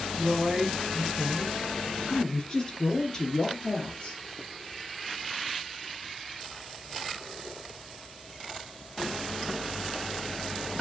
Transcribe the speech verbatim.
Right, okay. Oh, you've just gone to Yacht House.